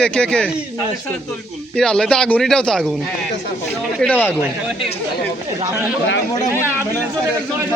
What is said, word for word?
কে কে এর আল্লাহ তো আগুন, এটাও তো আগুন, এটাও আগুন।